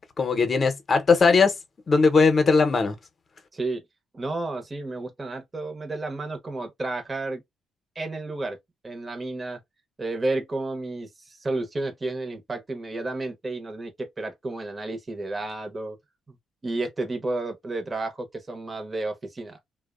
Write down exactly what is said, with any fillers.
Como que tienes hartas áreas donde puedes meter las manos. Sí, no, sí, me gustan harto meter las manos, como trabajar en el lugar, en la mina, eh, ver cómo mis soluciones tienen el impacto inmediatamente y no tener que esperar como el análisis de datos y este tipo de, de trabajos que son más de oficina.